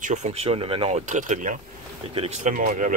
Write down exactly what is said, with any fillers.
La voiture fonctionne maintenant très très bien et qu'elle est extrêmement agréable.